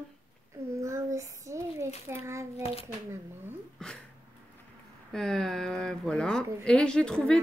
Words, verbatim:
Moi aussi, je vais faire avec maman. Euh, voilà. Et j'ai trouvé